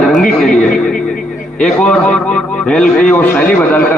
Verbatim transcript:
रंगी के लिए एक और रेल की वो शैली बदलकर